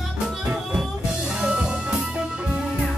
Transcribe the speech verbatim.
(no speech)